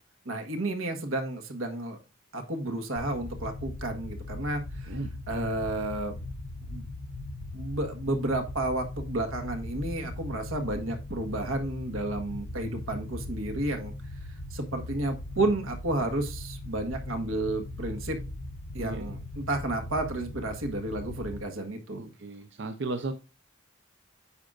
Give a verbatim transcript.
Nah, ini nih yang sedang sedang aku berusaha untuk lakukan gitu karena, Mhm. eee, be beberapa waktu belakangan ini aku merasa banyak perubahan dalam kehidupanku sendiri yang sepertinya pun aku harus banyak ngambil prinsip Iya. yang entah kenapa terinspirasi dari lagu Furinkazan itu. Oke, sangat filosof